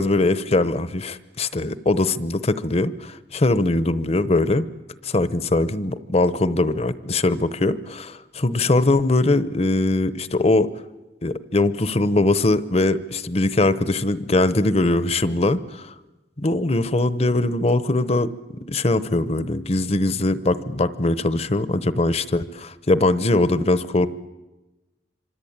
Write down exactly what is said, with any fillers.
böyle efkarlı hafif işte odasında takılıyor. Şarabını yudumluyor böyle. Sakin sakin ba- balkonda böyle dışarı bakıyor. Sonra dışarıdan böyle e, işte o e, yavuklusunun babası ve işte bir iki arkadaşının geldiğini görüyor hışımla. Ne oluyor falan diye böyle bir balkona da şey yapıyor böyle gizli gizli bak bakmaya çalışıyor. Acaba işte yabancı ya, o da biraz kork